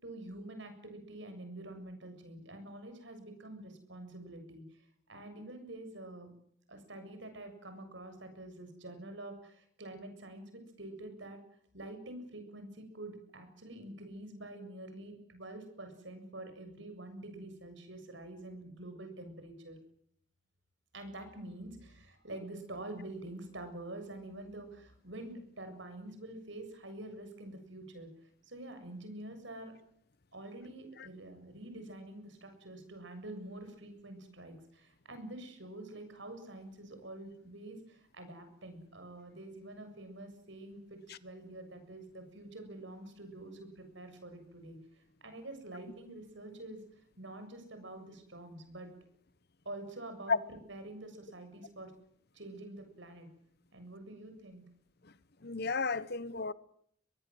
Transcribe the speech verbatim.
to human activity and environmental change, and knowledge has become responsibility. And even there's a, a study that I've come across, that is this Journal of Climate Science, which stated that lighting frequency could actually increase by nearly twelve percent for every one degree Celsius rise in global temperature. And that means like these tall buildings, towers, and even the wind turbines will face higher risk in the future. So yeah, engineers are already re- redesigning the structures to handle more frequent strikes, and this shows like how science is always adapting. Uh, there's even a famous saying fits well here, that is, the future belongs to those who prepare for it today. And I guess lightning research is not just about the storms, but also about preparing the societies for changing the planet. And what do you think? Yeah, I think what